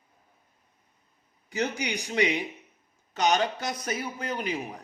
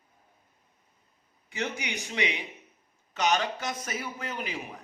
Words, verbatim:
क्योंकि इसमें कारक का सही उपयोग नहीं हुआ है।